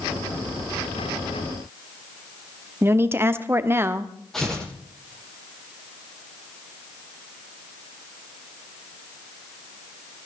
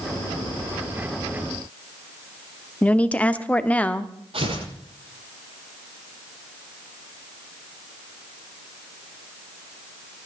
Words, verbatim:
No need to ask for it now.